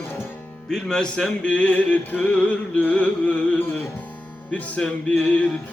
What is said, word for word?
Bilmezsem bir türlü, bilsem bir türlü.